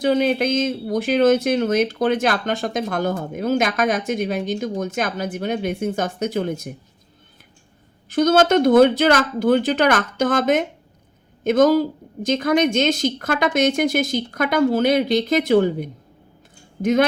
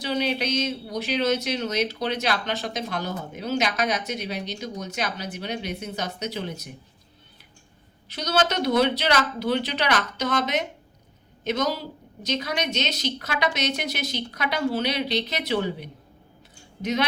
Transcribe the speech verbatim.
জন্য এটাই বসে রয়েছেন, ওয়েট করেছে আপনার সাথে ভালো হবে। এবং দেখা যাচ্ছে ডিভাইন কিন্তু বলছে আপনার জীবনে ব্লেসিংস আসতে চলেছে। শুধুমাত্র ধৈর্য রাখ ধৈর্যটা রাখতে হবে এবং যেখানে যে শিক্ষাটা পেয়েছেন সেই শিক্ষাটা মনে রেখে চলবেন। ডিভাইন